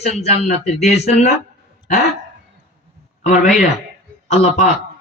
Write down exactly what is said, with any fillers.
জান্নাতের দিয়েছেন না? হ্যাঁ আমার ভাইরা, আল্লাহ পাক